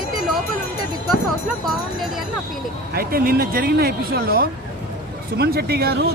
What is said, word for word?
అయితే లోపల ఉంటే బిగ్ బాస్ హౌస్ లో బాగుండేది అని నా ఫీలింగ్. అయితే నిన్న జరిగిన ఎపిసోడ్ లో సుమన్ శెట్టి గారు